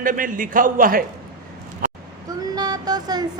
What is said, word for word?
में लिखा हुआ है, तुम ना तो संसार